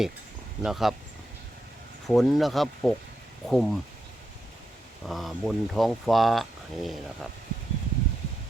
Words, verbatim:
นะครับฝนนะครับปกคลุมบนท้องฟ้านี่นะครับ